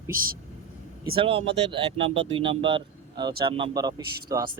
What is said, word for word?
Office. এছাড়াও আমাদের এক নাম্বার, দুই নাম্বার, চার নাম্বার অফিস তো আছে।